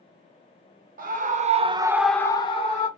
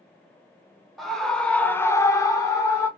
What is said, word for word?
(no speech)